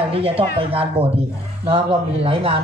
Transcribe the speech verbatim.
อันนี้จะต้องไปงานโบสถ์อีกนะก็มีหลายงาน